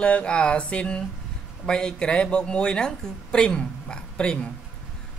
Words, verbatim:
เลิกอ่าซินใบเอกเรบกมวยนั่นคือปริมปริม